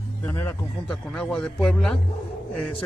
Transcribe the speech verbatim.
de manera conjunta con Agua de Puebla, eh, se